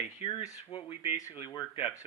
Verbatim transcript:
Here's what we basically worked up. So